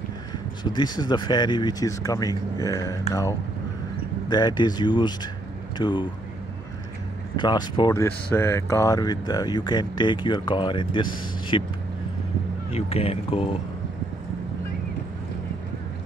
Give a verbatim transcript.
So this is the ferry which is coming uh, now. That is used to transport this uh, car with the, you can take your car in this ship. You can go